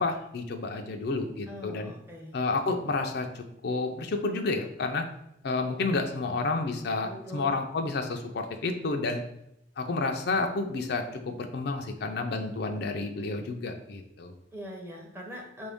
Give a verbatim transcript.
Wah, dicoba aja dulu gitu dan, Oh, oke. eee, aku merasa cukup bersyukur juga ya karena, eee, mungkin nggak semua orang bisa semua Betul. orang tua bisa se-suportif itu dan aku merasa aku bisa cukup berkembang sih karena bantuan dari beliau juga gitu. Iya iya, karena, eee,